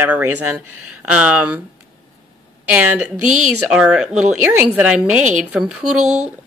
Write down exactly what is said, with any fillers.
whatever reason. Um, and these are little earrings that I made from poodle